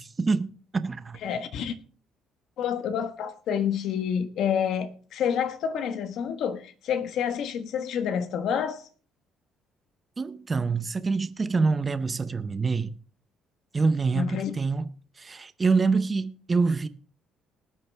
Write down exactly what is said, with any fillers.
É, gosto- eu gosto bastante. É, você, já que você tocou nesse assunto, você, você assiste, você assistiu The Last of Us? Então, você acredita que eu não lembro se eu terminei? Eu Não lembro que acredito. tenho. Eu lembro que eu vi.